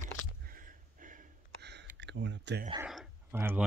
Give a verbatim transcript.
Going up there. I have